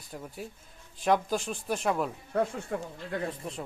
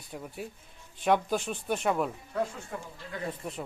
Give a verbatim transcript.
চেষ্টা করছি। সব তো সুস্থ সবল, সব সুস্থ সবল।